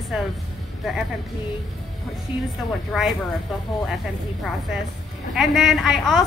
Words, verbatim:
Of the F M P, she was the driver of the whole F M P process. And then I also